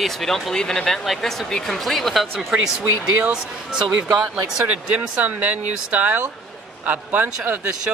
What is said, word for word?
We don't believe an event like this would be complete without some pretty sweet deals. So we've got like sort of dim sum menu style, a bunch of the show